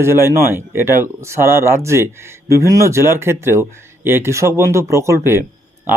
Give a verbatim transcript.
জেলায় নয়, এটা সারা রাজ্যে বিভিন্ন জেলার ক্ষেত্রেও এই কৃষক বন্ধু প্রকল্পে